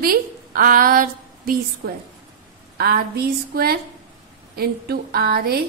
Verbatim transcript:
be R B square. R B square into R A